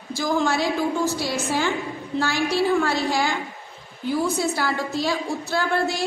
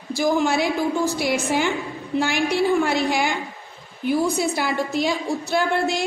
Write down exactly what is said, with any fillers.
जो हमारे to to states हैं, नाइनटीन हमारी है यू से स्टार्ट होती है, उत्तर प्रदेश,